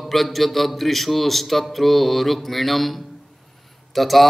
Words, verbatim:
Brajya tadrishustatro rukminam tata